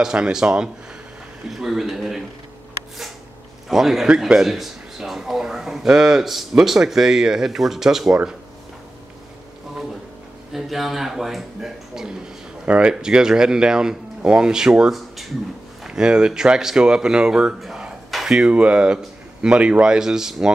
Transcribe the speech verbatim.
last time they saw him. Which way were they heading? Along the creek bed. Six, so. All around. Uh, it looks like they uh, head towards the Tuskwater. Oh, head down that way. All right, you guys are heading down along the shore. Yeah, the tracks go up and over. A few uh, muddy rises along